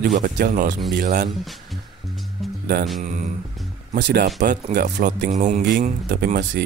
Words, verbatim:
juga kecil nol sembilan dan masih dapat, nggak floating nungging tapi masih